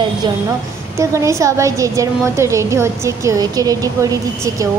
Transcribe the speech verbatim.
এর জন্য। তো এখানে সবাই যে যার মতো রেডি হচ্ছে, কেউ একে রেডি করে দিচ্ছে, কেউ